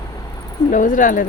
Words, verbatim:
Blouse రాలేదు.